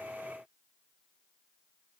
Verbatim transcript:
(no speech)